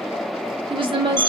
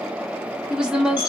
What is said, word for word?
He was the most